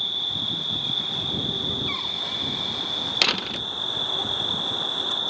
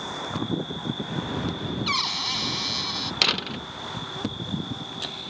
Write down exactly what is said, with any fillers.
(no speech)